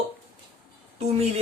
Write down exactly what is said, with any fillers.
two million